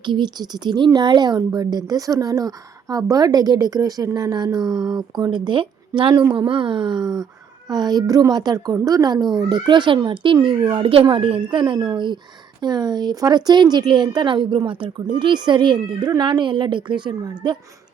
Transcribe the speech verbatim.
ಕಿವಿ ಚುಚ್ಚುತ್ತೀನಿ. ನಾಳೆ ಅವನ ಬರ್ಡೇ ಅಂತೆ. ಸೊ ನಾನು ಆ ಬರ್ಡೇಗೆ ಡೆಕೋರೇಷನ್ನ ನಾನು ಕೊಂಡಿದ್ದೆ. ನಾನು ಮಾಮ ಇಬ್ಬರು ಮಾತಾಡಿಕೊಂಡು ನಾನು ಡೆಕೋರೇಷನ್ ಮಾಡ್ತೀನಿ, ನೀವು ಅಡುಗೆ ಮಾಡಿ ಅಂತ ನಾನು ಫಾರ್ ಅ ಚೇಂಜ್ ಇರಲಿ ಅಂತ ನಾವಿಬ್ಬರು ಮಾತಾಡ್ಕೊಂಡಿದ್ವಿ. ಸರಿ ಅಂದಿದ್ರು. ನಾನು ಎಲ್ಲ ಡೆಕೋರೇಷನ್ ಮಾಡಿದೆ.